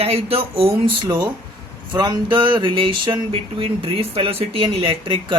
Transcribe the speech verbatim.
derive the Ohm's law from the relation between drift velocity and electric current.